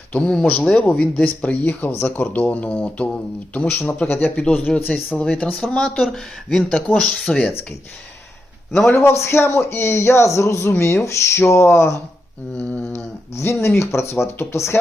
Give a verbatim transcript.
Тому, можливо, він десь приїхав за кордону. Тому що, наприклад, я підозрюю цей силовий трансформатор, він також совєтський. Намалював схему, і я зрозумів, що він не міг працювати. Тобто схема